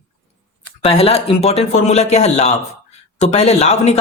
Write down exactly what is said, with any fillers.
पहला important formula क्या है, लाभ। तो पहले लाभ निकाल